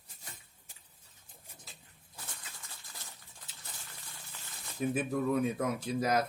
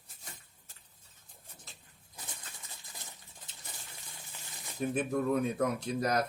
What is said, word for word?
กินดิบดูๆนี่ต้องกินยา